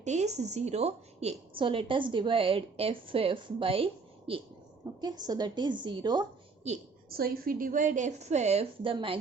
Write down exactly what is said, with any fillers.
is zero a. So let us divide F F by A. Okay, so that is zero a. So if we divide F F, the maximum